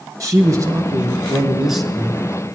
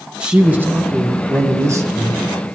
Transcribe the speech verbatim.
She was talking reminiscently.